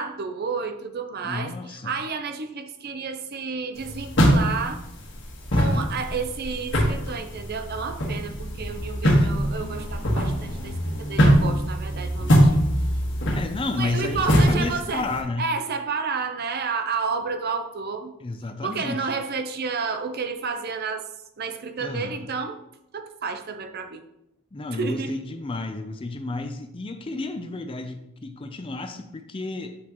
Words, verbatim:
e tudo mais. Nossa. Aí a Netflix queria se desvincular com esse escritor, entendeu? É uma pena, porque o Neil Gaiman, eu, eu gostava bastante da escrita dele. Eu gosto, na verdade, não mentir. É, não, mas o importante é você separar, né? É, separar, né, a, a obra do autor. Exatamente. Porque ele não refletia o que ele fazia nas, na escrita uhum. dele, então tanto faz também pra mim. Não, eu gostei demais, eu gostei demais. E eu queria, de verdade, que continuasse, porque